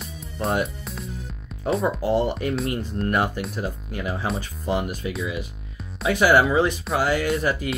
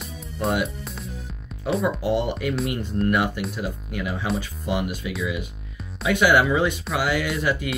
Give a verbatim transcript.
but overall, it means nothing to the, you know, how much fun this figure is. Like I said, I'm really surprised at the